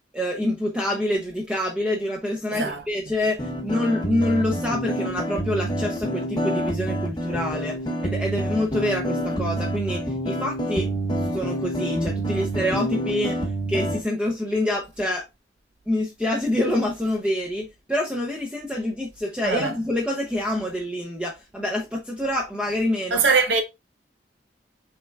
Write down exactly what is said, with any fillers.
eh, imputabile, giudicabile di una persona esatto. che invece non, non lo sa perché non ha proprio l'accesso a quel tipo di visione culturale, ed, ed è molto vera questa cosa. Quindi i fatti sono così, cioè tutti gli stereotipi che si sentono sull'India, cioè mi spiace dirlo ma sono veri, però sono veri senza giudizio, cioè io sono le cose che amo dell'India. Vabbè, la spazzatura magari meno, ma sarebbe